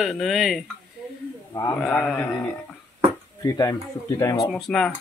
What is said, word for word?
Nơi. Wow, free time, fifty time. Mos na.